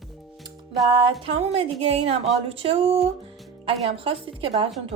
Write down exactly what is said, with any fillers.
و تموم دیگه. اینم آلوچه و اگه هم خواستید که براتون